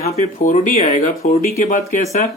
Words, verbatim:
यहाँ पे four D आएगा। फोर डी के बाद कैसा